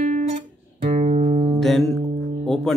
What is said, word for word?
then open